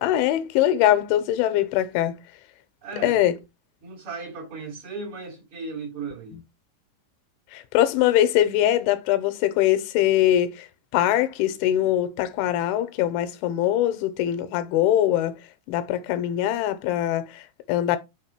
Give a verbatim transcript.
Ah, é? Que legal. Então você já veio pra cá. É, É. não saí para conhecer, mas fiquei ali por ali. Próxima vez que você vier, dá pra você conhecer parques. Tem o Taquaral, que é o mais famoso, tem Lagoa, dá pra caminhar, pra andar.